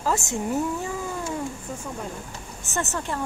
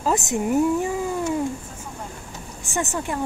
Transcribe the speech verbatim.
Oh, c'est mignon. cinq cents balles. cinq cent quarante.